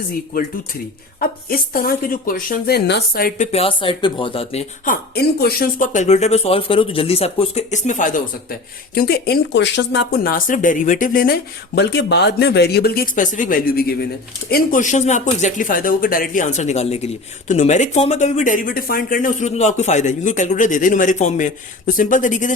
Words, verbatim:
Is equal to three. अब इस तरह के जो क्वेश्चंस हैं नस साइड पे प्याज साइड पे बहुत आते हैं। हाँ, इन क्वेश्चंस को आप कैलकुलेटर पे सॉल्व करो तो जल्दी से आपको इसके इसमें फायदा हो सकता है, क्योंकि इन क्वेश्चंस में आपको ना सिर्फ डेरिवेटिव लेना है बल्कि बाद में वेरिएबल की एक स्पेसिफिक वैल्यू भी गिवन है। तो इन क्वेश्चंस में आपको एक्जैक्टली फायदा होगा डायरेक्टली आंसर निकालने के लिए। तो न्यूमेरिक फॉर्म में कभी भी डेरिवेटिव फाइंड करना है उस में तो आपको फायदा है, क्योंकि कैलकुलेटर देते हैं न्यूमेरिक फॉर्म में। तो सिंपल तरीके से